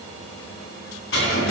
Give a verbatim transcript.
(no speech)